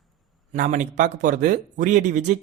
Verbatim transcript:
நாம் இன்னைக்கு பார்க்க போகிறது உரியடி விஜய்